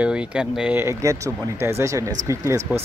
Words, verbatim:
we can uh, get to monetization as quickly as possible.